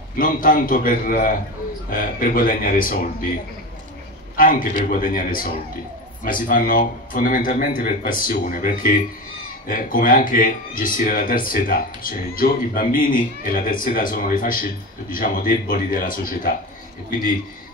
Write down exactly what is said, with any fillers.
Non tanto per, eh, per guadagnare soldi, anche per guadagnare soldi, ma si fanno fondamentalmente per passione, perché eh, come anche gestire la terza età, cioè i bambini e la terza età sono le fasce, diciamo, deboli della società, e quindi